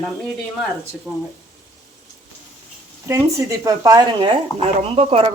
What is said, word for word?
மீடியமாக அரைச்சிக்கோங்க ஃப்ரெண்ட்ஸ். இது இப்போ பாருங்கள், நான் ரொம்ப குறை